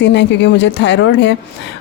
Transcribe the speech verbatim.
नहीं, क्योंकि मुझे थायराइड है